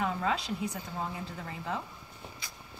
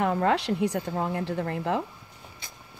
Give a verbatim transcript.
Tom Rush, and he's at the wrong end of the rainbow.